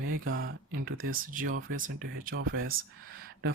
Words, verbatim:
omega into this g of s into h of s. Now